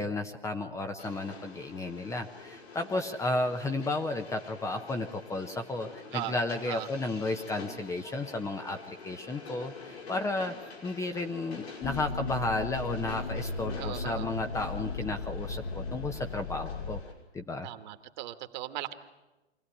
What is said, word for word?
Nasa tamang oras naman ang pag-iingay nila. Tapos, ah, halimbawa nagtatrabaho ako, nagko-calls ako, Oo, naglalagay oo. ako ng noise cancellation sa mga application ko para hindi rin nakakabahala o nakakaistorbo sa Oo. mga taong kinakausap ko tungkol sa trabaho ko, 'di ba? Tama, totoo, totoo malaki